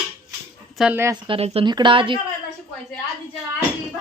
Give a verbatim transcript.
चाललंय असं करायचं. इकडं आजी